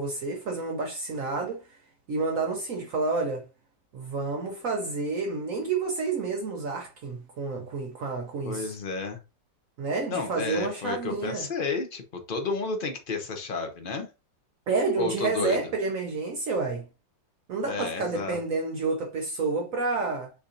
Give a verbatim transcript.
você fazer um abaixo-assinado e mandar no síndico, falar, olha, vamos fazer, nem que vocês mesmos arquem com, com, com, a, com isso, Pois é. né? De Não, fazer é, uma foi o que eu chavinha. pensei. Tipo, todo mundo tem que ter essa chave, né? É, de um Ou eu de tô reserva doido? de emergência, uai. Não dá pra É, ficar exato. dependendo de outra pessoa pra,